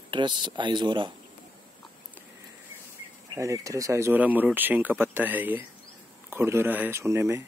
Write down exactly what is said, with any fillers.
हेलिप्टेरस आइज़ोरा हेलिप्टेरस आइज़ोरा मुरुड शेंग का पत्ता है। ये खुरदुरा है सुनने में।